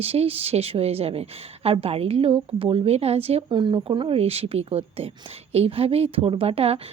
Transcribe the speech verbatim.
সেই শেষ হয়ে যাবে, আর বাড়ির লোক বলবে না যে অন্য কোনো রেসিপি করতে। এইভাবেই থোড়বাটা